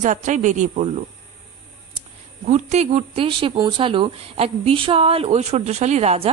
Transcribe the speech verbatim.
যাত্রায় বেরিয়ে পড়ল। ঘুরতে ঘুরতে সে পৌঁছালো এক বিশাল ঐশ্বর্যশালী রাজা